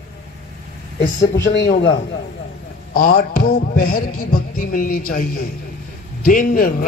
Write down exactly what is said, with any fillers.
इससे कुछ नहीं होगा। आठों पहर की भक्ति मिलनी चाहिए, दिन